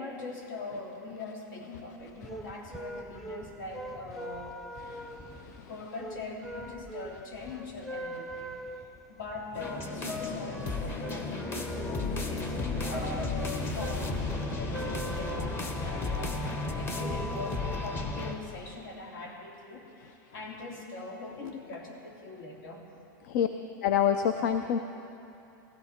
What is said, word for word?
Not just uh, we are speaking of it. That's why the leaders like uh, Gorbachev, you know, just uh, change everything. But uh, this was session that I had with you, and just uh, hoping to catch up with you later. Here, that I also find